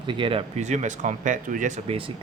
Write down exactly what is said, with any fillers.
together presume as compared to just a basic